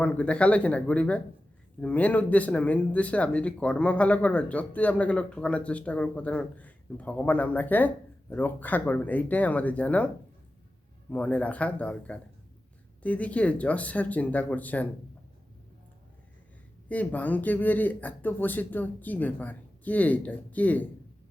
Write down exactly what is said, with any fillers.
দেখালে কি না গরিবে, কিন্তু মেন উদ্দেশ্য না। মেন উদ্দেশ্যে আপনি যদি কর্ম ভালো করবেন, যতই আপনাকে লোক ঠকানোর চেষ্টা করবেন, কথা ভগবান আপনাকে রক্ষা করবেন। এইটাই আমাদের যেন মনে রাখা দরকার। তো এদিকে জজ সাহেব চিন্তা করছেন, এই বাঙ্কে বিহারি এত প্রসিদ্ধ, কি ব্যাপার, কে এটা, কে